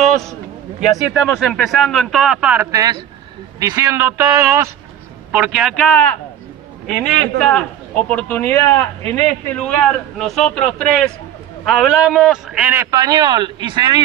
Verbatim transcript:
Y así estamos empezando en todas partes, diciendo todos, porque acá, en esta oportunidad, en este lugar, nosotros tres hablamos en español y se dice